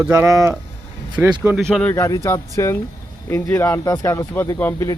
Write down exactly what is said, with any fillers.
যারা ফ্রেশ কন্ডিশনের গাড়ি চাচ্ছেন, ইঞ্জিন আনটাচ, কাগজপাতি কমপ্লিট